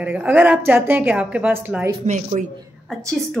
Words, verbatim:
करेगा। अगर आप चाहते हैं कि आपके पास लाइफ में कोई अच्छी स्टोरी